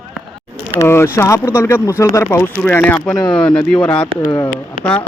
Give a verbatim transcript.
शहापूर तालुक्यात मुसळधार पाऊस सुरू आहे आणि आपण नदीवर आहात. आता